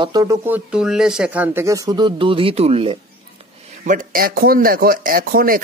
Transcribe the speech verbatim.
কতটুকু তুললে সেখান থেকে শুধু দুধই তুললে। বাট এখন দেখো, এখন